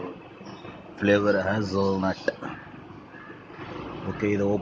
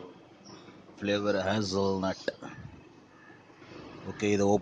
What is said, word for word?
flavor hazelnut. Okay, இது